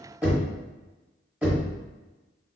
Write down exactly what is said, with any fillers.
(no speech)